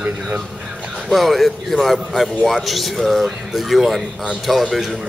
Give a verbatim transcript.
meeting him? Well, it, you know, I've, I've watched uh, the U on, on television